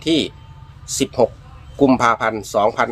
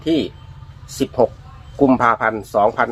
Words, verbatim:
ที่สิบหกกุมภาพันธ์สองพัน